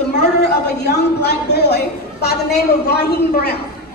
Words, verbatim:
The murder of a young black boy by the name of Raheem Brown.